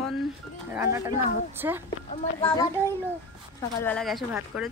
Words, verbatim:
রান্না টান্না হচ্ছে। সকালবেলা গ্যাসে ভাত করে